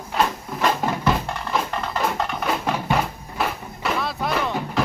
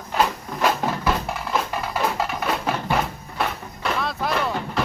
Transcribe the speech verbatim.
(no speech)